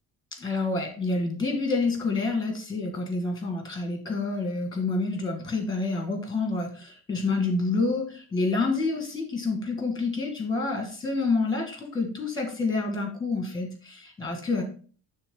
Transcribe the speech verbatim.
Alors ouais, il y a le début d'année scolaire, là, tu sais, quand les enfants rentrent à l'école, heu, que moi-même je dois me préparer à reprendre, heu, le chemin du boulot. Les lundis aussi qui sont plus compliqués, tu vois? À ce moment-là, je trouve que tout s'accélère d'un coup, en fait. Alors est-ce que